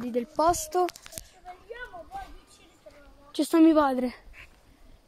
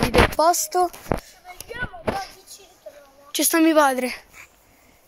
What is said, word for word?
del posto. C'è sta mio padre.